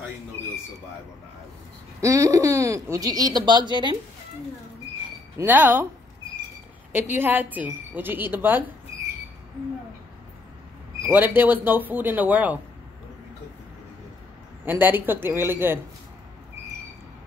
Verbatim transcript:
How you know they'll survive on the islands? Mm-hmm. Would you eat the bug, Jaden? No. No? If you had to, would you eat the bug? No. What if there was no food in the world? And Daddy cooked it really good.